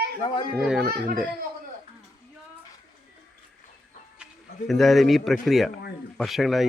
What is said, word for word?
അങ്ങനെയാണ് ഇതിൻ്റെ. എന്തായാലും ഈ പ്രക്രിയ വർഷങ്ങളായി